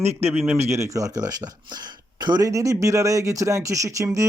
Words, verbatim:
kesinlikle bilmemiz gerekiyor arkadaşlar. Töreleri bir araya getiren kişi kimdir?